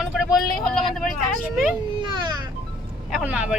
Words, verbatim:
Phone করে বললেই হলো আমাদের বাড়িতে আসবে। এখন মা বাড়ি